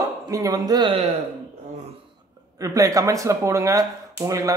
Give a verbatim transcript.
நீங்கள் வந்து ரிப்ளை கமெண்ட்ஸில் போடுங்க. உங்களுக்கு